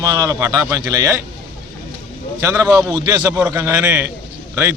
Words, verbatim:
నిర్మాణాలు పటాపంచలయ్యాయి. చంద్రబాబు ఉద్దేశపూర్వకంగానే రైతు